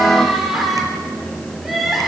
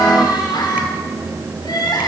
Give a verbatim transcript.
(no speech)